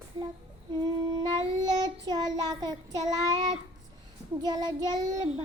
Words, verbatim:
नल चला चलाया जल जल